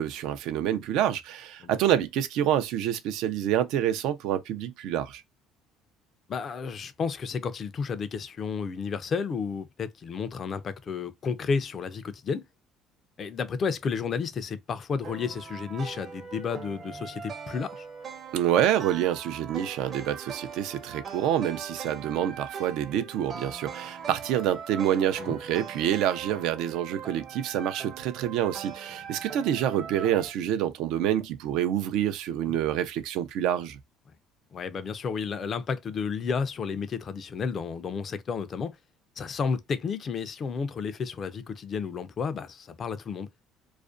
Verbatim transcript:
sur un phénomène plus large. À ton avis, qu'est-ce qui rend un sujet spécialisé intéressant pour un public plus large? Bah, je pense que c'est quand il touche à des questions universelles ou peut-être qu'il montre un impact, heu, concret sur la vie quotidienne. Et d'après toi, est-ce que les journalistes essaient parfois de relier ces sujets de niche à des débats de de société plus larges? Ouais, relier un sujet de niche à un débat de société, c'est très courant, même si ça demande parfois des détours, bien sûr. Partir d'un témoignage Mmh. concret, puis élargir vers des enjeux collectifs, ça marche très très bien aussi. Est-ce que tu as déjà repéré un sujet dans ton domaine qui pourrait ouvrir sur une réflexion plus large? Ouais. Ouais, bah, bien sûr, oui, l'im l'impact de l'I A sur les métiers traditionnels dans dans mon secteur notamment, ça semble technique, mais si on montre l'effet sur la vie quotidienne ou l'emploi, bah, ça parle à tout le monde.